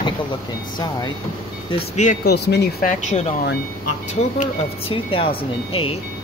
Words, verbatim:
Take a look inside. This vehicle is manufactured on October of two thousand eight.